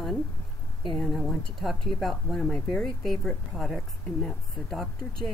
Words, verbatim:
And I want to talk to you about one of my very favorite products, and that's the Doctor J